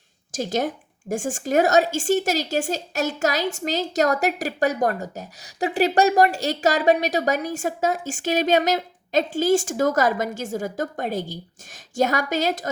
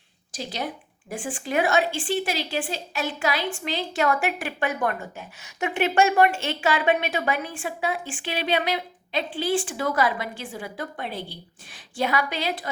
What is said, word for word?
ठीक है, this is clear. और इसी तरीके से एल्काइंस में क्या होता है, ट्रिपल बॉन्ड होता है। तो ट्रिपल बॉन्ड एक कार्बन में तो बन नहीं सकता, इसके लिए भी हमें एटलीस्ट दो कार्बन की जरूरत तो पड़ेगी। यहाँ पे H और